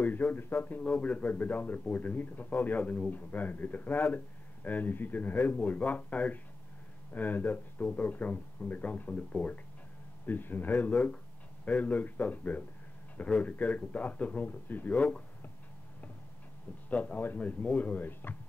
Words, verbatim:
Je zou de stad in lopen, dat werd bij de andere poorten niet het geval. Die hadden een hoek van vijfenveertig graden. En je ziet een heel mooi wachthuis. En dat stond ook zo aan de kant van de poort. Het is een heel leuk, heel leuk stadsbeeld. De grote kerk op de achtergrond, dat ziet u ook. De stad Alkmaar is mooi geweest.